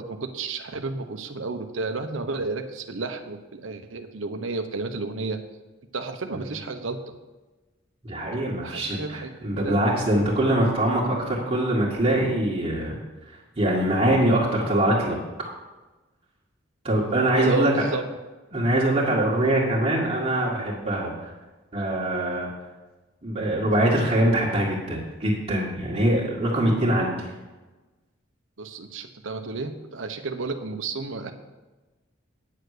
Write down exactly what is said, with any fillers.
ما كنتش حابب ام كلثوم الاول وبتاع. الواحد لما بدا يركز في اللحن وفي الأغاني- في الاغنيه وفي كلمات الاغنيه، انت حرفيا ما بتلاقيش حاجه غلطه. دي حقيقة مش مفيش. فاهم حاجه. ده بالعكس، ده انت كل ما تتعمق اكتر كل ما تلاقي آه، يعني معاني اكتر طلعت لك. طب انا عايز اقول اه لك بالظبط. انا عايز اقول لك على اغنية كمان انا بحبها. آه، ب- رباعية الخيال بحبها جدا جدا، يعني هي رقم اتنين عندي. بص انت شفت انت عملت ايه؟ عشان كده بقول لك ام كلثوم